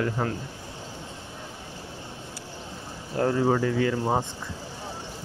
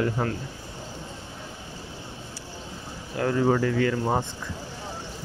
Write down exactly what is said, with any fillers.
Everybody wear mask.